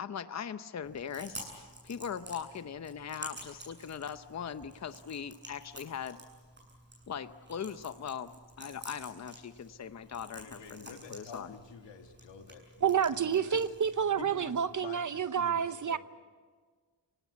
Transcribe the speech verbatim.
I'm like, I am so embarrassed. People are walking in and out, just looking at us, one, because we actually had, like, clothes on. Well, I don't, I don't know if you can say my daughter and her friends had clothes on. Did you guys go that well, now, do you think people are really looking at you guys? Yeah.